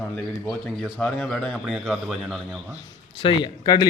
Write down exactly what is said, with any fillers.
ਖਾਣ ਲਈ ਵੀ ਬਹੁਤ ਚੰਗੀ ਆ। ਸਾਰੀਆਂ ਵੈੜਾਂ ਆਪਣੀਆਂ ਕੱਦ ਵਜਣ ਵਾਲੀਆਂ ਵਾ। ਸਹੀ ਹੈ, ਕੱਢ ਲਈ।